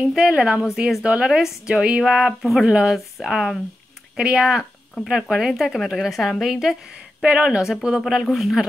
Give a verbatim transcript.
Le damos diez dólares. Yo iba por los... Um, quería comprar cuarenta, que me regresaran veinte, pero no se pudo por alguna razón.